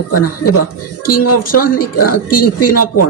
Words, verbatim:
Ano, diba? King of Swords, uh, King Queen of Wands.